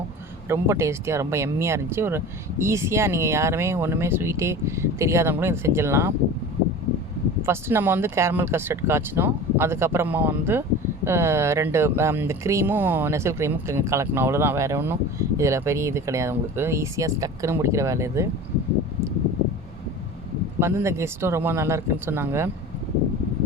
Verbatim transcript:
ரொம்ப டேஸ்டியாக ரொம்ப எம்மியாக இருந்துச்சு. ஒரு ஈஸியாக நீங்கள் யாருமே ஒன்றுமே ஸ்வீட்டே தெரியாதவங்களும் இது செஞ்சிடலாம். ஃபஸ்ட்டு நம்ம வந்து கேரமல் கஸ்டர்ட் காய்ச்சினோம். அதுக்கப்புறமா வந்து ரெண்டு இந்த க்ரீமும் நெசல் க்ரீமும் கலக்கணும். அவ்வளோதான், வேறு ஒன்றும் இதில் பெரிய இது கிடையாது. உங்களுக்கு ஈஸியாக டக்குன்னு முடிக்கிற வேலை இது. வந்து இந்த கெஸ்ட்டும் ரொம்ப நல்லா இருக்குன்னு சொன்னாங்க.